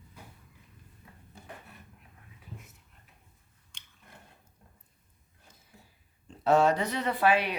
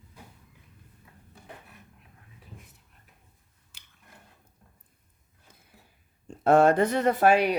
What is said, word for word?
Uh, this is the five